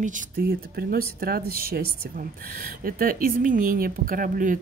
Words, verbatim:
мечты, это приносит радость, счастье вам. Это изменения по кораблю,